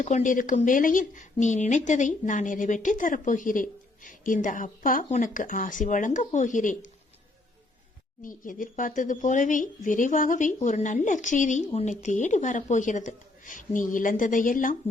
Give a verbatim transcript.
கொண்டிருக்கும் வேளையில் நீ நினைத்ததை நான் நிறைவேற்றி தரப்போகிறேன். இந்த அப்பா உனக்கு ஆசி வழங்க போகிறேன். நீ எதிர்பார்த்தது போலவே விரைவாகவே ஒரு நல்ல செய்தி உன்னை தேடி வரப்போகிறது. நீ இழந்ததையெல்லாம்